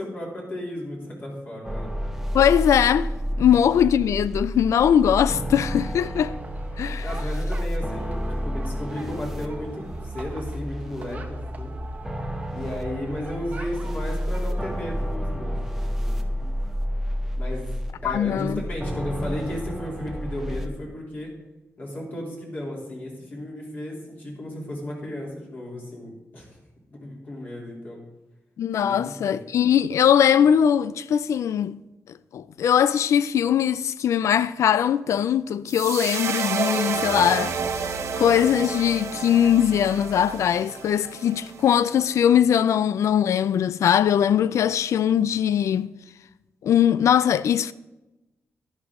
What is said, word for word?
seu próprio ateísmo, de certa forma. Pois é, morro de medo, não gosto. Ah, mas eu também, assim, tipo, me descobri como ateu muito cedo, assim, muito moleque, assim. E aí, mas eu usei isso mais pra não ter medo. Mas, ah, é, justamente, quando eu falei que esse foi o filme que me deu medo, foi porque não são todos que dão, assim. Esse filme me fez sentir como se eu fosse uma criança de novo, assim, com medo, então. Nossa, e eu lembro, tipo assim, eu assisti filmes que me marcaram tanto que eu lembro de, sei lá, coisas de quinze anos atrás, coisas que, tipo, com outros filmes eu não, não lembro, sabe? Eu lembro que eu assisti um de... Um, nossa, isso